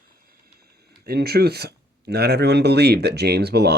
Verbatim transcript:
In truth, not everyone believed that James belonged